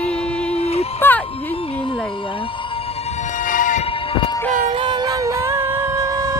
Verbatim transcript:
北遠遠離啊！